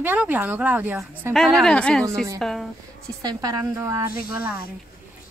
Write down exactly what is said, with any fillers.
Piano piano Claudia, sta imparando eh, secondo eh, si me. Sta... Si sta imparando a regolare.